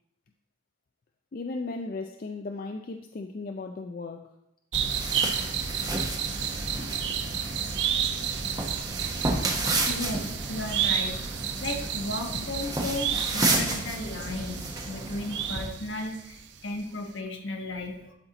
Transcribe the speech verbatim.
Even when resting, the mind keeps thinking about the work. Yes, you are right. Like work from home blurs the line between personal and professional life.